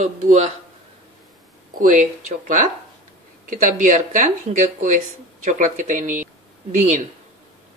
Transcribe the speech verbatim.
buah kue coklat. Kita biarkan hingga kue coklat kita ini dingin.